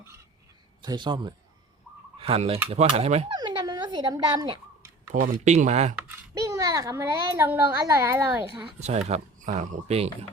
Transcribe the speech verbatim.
ใช้ซ่อมเลยหั่นเลยเดี๋ยวพ่อหั่นให้ไหมมันทำมันสีดำๆเนี่ยเพราะว่ามันปิ้งมาปิ้งมาหรอครับมันได้ลองๆอร่อยอร่อยค่ะใช่ครับอ่าหมูปิ้ง